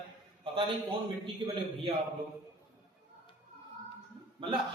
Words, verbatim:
पता नहीं कौन मिट्टी के बने भैया आप लोग, मतलब